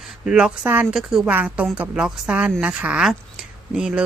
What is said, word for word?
ล็อกสั้นก็คือวางตรงกับล็อกสั้นนะคะนี่เล